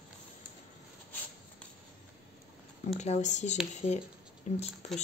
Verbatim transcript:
Donc là aussi, j'ai fait une petite pochette.